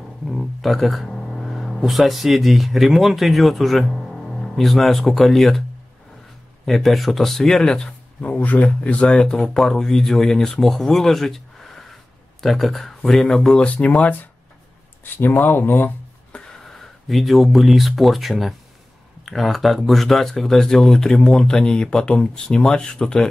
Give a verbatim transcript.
так как у соседей ремонт идет уже, не знаю сколько лет, и опять что-то сверлят. Но уже из-за этого пару видео я не смог выложить, так как время было снимать, снимал, но видео были испорчены. А как бы ждать, когда сделают ремонт они, и потом снимать что-то